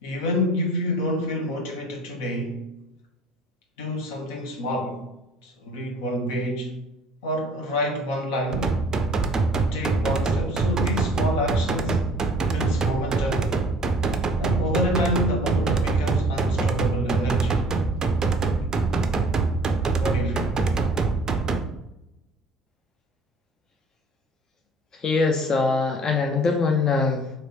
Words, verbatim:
Even if you don't feel motivated today, do something small. So read one page or write one line, take one step. So these small actions builds momentum, and over a time the momentum becomes unstoppable energy. What do you feel? Yes, uh, and another one. Uh,